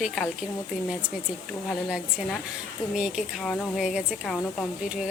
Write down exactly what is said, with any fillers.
কালকের মতো match match একটু ভালো লাগছে না। তো মেয়েকে খাওয়ানো হয়ে গেছে, খাওয়ানো কমপ্লিট হয়ে